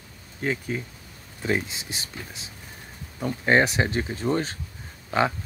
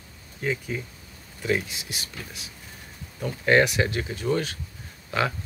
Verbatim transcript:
e aqui três espiras. Então essa é a dica de hoje, tá?